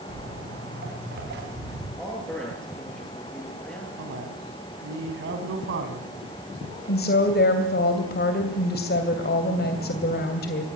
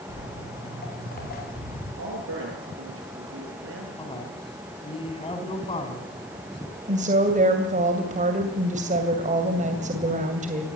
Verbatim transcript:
And so there Paul departed and dissevered all the knights of the Round Table.